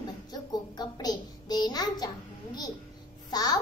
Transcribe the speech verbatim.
बच्चों को कपड़े देना चाहूंगी।